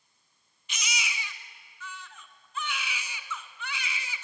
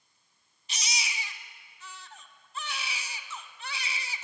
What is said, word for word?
(no speech)